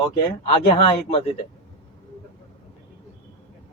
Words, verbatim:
Okay, आगे हाँ एक मस्जिद है।